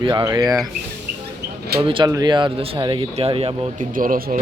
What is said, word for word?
भी आ गए हैं तो अभी चल रही है यार दशहरे की तैयारियां बहुत ही जोरों शोरों